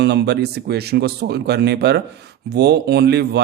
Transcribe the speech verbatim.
number इस equation को solve करने पर वो ओनली